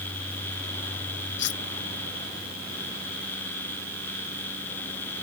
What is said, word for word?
(no speech)